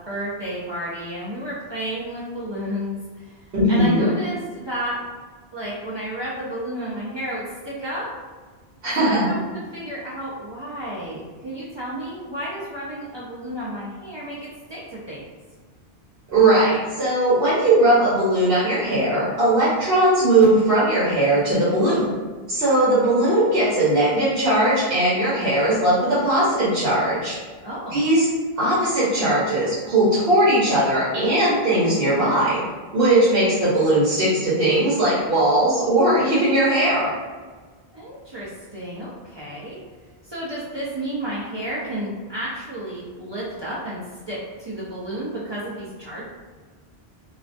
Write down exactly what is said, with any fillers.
birthday party and we were playing with balloons. And I noticed that, like, when I rubbed the balloon on my hair, it would stick up. And I wanted to figure out why. Can you tell me? Why does rubbing a balloon on my hair make it stick to things? Right, so when you rub a balloon on your hair, electrons move from your hair to the balloon. So the balloon gets a negative charge and your hair is left with a positive charge. Oh. These opposite charges pull toward each other and things nearby, which makes the balloon stick to things like walls or even your hair. Interesting, okay. So does this mean my hair can actually lift up and stick to the balloon because of these charges?